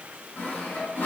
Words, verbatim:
(no speech)